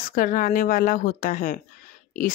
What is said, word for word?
कराने वाला होता है।